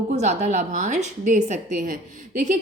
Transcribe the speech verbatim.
को ज़्यादा लाभांश दे सकते हैं। देखिए